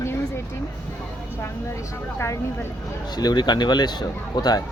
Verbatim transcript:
News eighteen Bangla Siliguri কার্নিভালে। Siliguri কার্নিভালে এসছো? কোথায়?